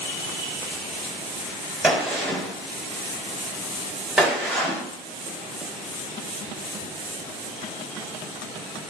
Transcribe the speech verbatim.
(no speech)